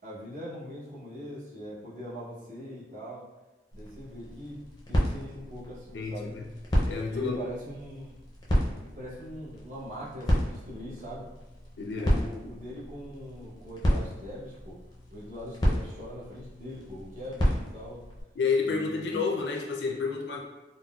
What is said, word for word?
A vida é momentos como esse, é poder amar você e tal. Daí você vê que tem um pouco assim, sabe? É muito... Parece um. Parece um, uma máquina assim, de destruir, sabe? Ele é. O, o dele com, com o Eduardo Esteves, pô. O Eduardo Esteves chora na frente dele, pô. O que é e tal. E aí ele pergunta de novo, né? Tipo assim, ele pergunta uma.